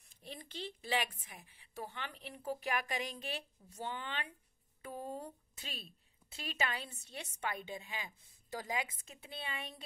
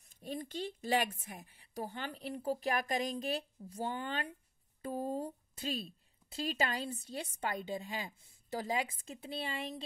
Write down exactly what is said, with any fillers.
इनकी लेग्स हैं, तो हम इनको क्या करेंगे, one two three, three times ये स्पाइडर है, तो लेग्स कितने आएंगे,